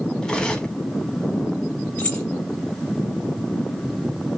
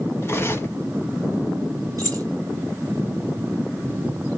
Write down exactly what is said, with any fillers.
(no speech)